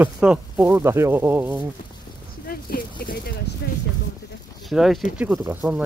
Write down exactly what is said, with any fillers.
札幌だよ。白石って書いたから白石やと思ってた。白石地区とかそんな